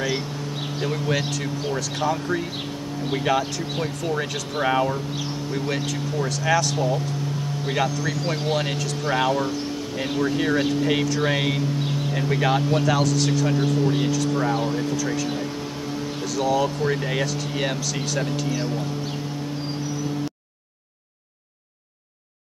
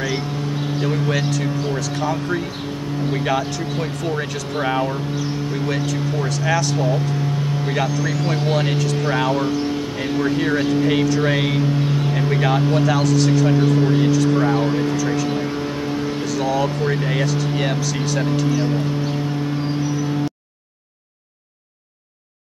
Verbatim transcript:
Then we went to porous concrete, and we got two point four inches per hour. We went to porous asphalt. We got three point one inches per hour, and we're here at the paved drain, and we got one thousand six hundred forty inches per hour infiltration rate. This is all according to A S T M C seventeen oh one.